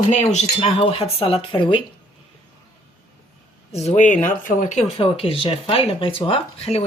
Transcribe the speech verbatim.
هنايا وجدت معها واحد السلطه فروي زوينه بالفواكه والفواكه الجافه. الا بغيتوها خليوها